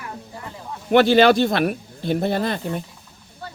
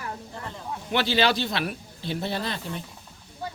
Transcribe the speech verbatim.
งวดที่แล้วที่ฝันเห็นพญานาคใช่ไหม